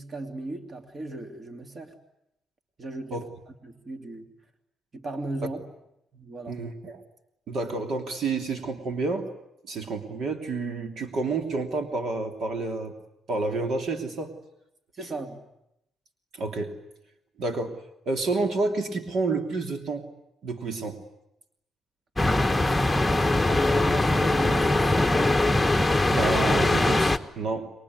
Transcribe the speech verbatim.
quinze minutes. Après, je, je me sers. J'ajoute du Ok. fromage dessus, du, du parmesan. D'accord. Voilà. Hmm. D'accord. Donc, si, si je comprends bien, si je comprends bien, tu, tu commandes, tu entends par, euh, par, la, par la viande hachée, c'est ça? C'est ça. Ok. D'accord. Euh, selon toi, qu'est-ce qui prend le plus de temps de cuisson? Non.